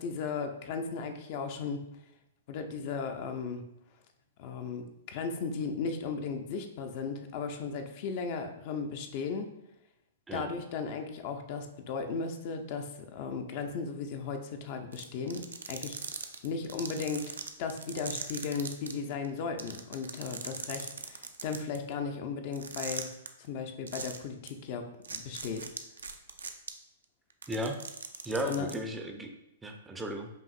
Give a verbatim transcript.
diese Grenzen eigentlich ja auch schon, oder diese ähm, ähm, Grenzen, die nicht unbedingt sichtbar sind, aber schon seit viel längerem bestehen, ja. dadurch dann eigentlich auch das bedeuten müsste, dass ähm, Grenzen, so wie sie heutzutage bestehen, eigentlich nicht unbedingt das widerspiegeln, wie sie sein sollten. Und äh, das Recht dann vielleicht gar nicht unbedingt bei, zum Beispiel bei der Politik ja besteht. Ja, ja, Sondern, gebe ich, ja, Entschuldigung.